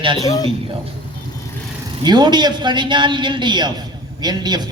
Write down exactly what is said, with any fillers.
U D F U D F കഴിഞ്ഞാൽ L D F L D F